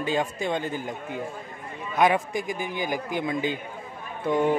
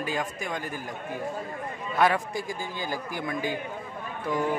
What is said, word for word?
मंडी हफ्ते वाले दिन लगती है, हर हफ्ते के दिन ये लगती है मंडी। तो